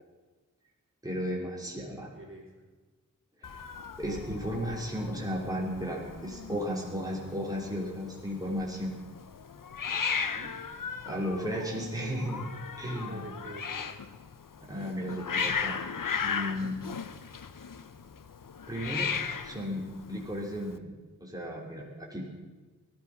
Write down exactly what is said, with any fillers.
pero demasiada. Es información, o sea, va literal, es hojas, hojas, hojas y hojas de información. A lo fuera chiste. Ah, mira lo que hay acá. Mm. Primero son licores de, o sea, mira, aquí.